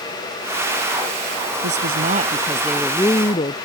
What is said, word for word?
This was not because they were rude or